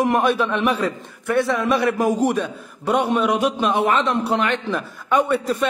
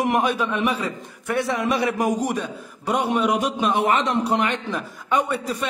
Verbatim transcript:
ثم أيضا المغرب. فإذا المغرب موجودة برغم إرادتنا أو عدم قناعتنا أو اتفاق